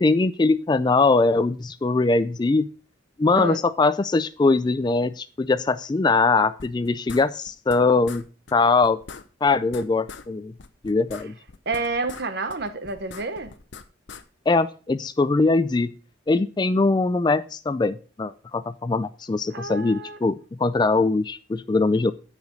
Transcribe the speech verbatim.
tem aquele canal, é o Discovery I D. Mano, só passa essas coisas, né? Tipo, de assassinato, de investigação e tal. Cara, eu gosto também, de verdade. É um canal na, na T V? É, é Discovery I D. Ele tem no, no Max também, na plataforma Max, você consegue, ah. tipo, encontrar os, os programas de